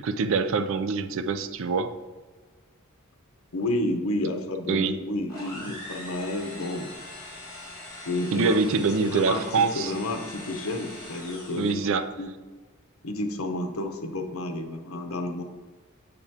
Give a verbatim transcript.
côté d'Alpha Blondy, je ne sais pas si tu vois. Oui, oui, Alpha Blondy, oui, oui, oui, pas mal. Bon. Il lui avait été banni de la France. C'est vraiment à petite échelle. Oui, c'est ça. Il dit que son mentor, c'est Bob Marley, dans le monde.